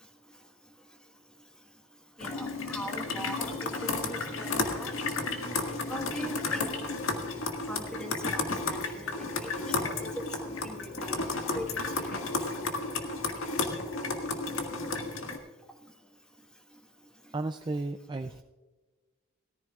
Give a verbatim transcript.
You know, how long is the long How do you think confidence comes naturally with age, or is it something we build with experience? Honestly, I